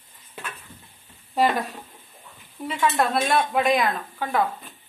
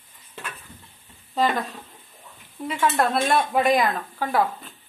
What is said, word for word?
വേണ്ട ഇനി കണ്ടോ നല്ല വടയാണ് കണ്ടോ